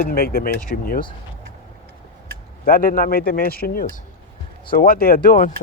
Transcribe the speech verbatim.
didn't make the mainstream news. That did not make the mainstream news. So what they are doing